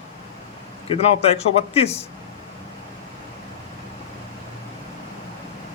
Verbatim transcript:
कितना होता है एक सौ बत्तीस।